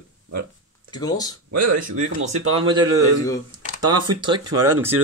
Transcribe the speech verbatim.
Voilà. Tu commences? Ouais, allez, vous voulez commencer par un modèle, euh, par un food truck, voilà, donc c'est le